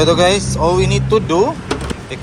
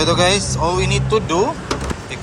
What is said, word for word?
So guys, all we need to do